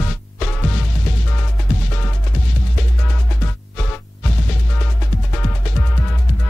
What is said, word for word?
(no speech)